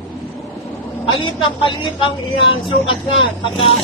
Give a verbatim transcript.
Palit ng palit ang iyang sukat niya.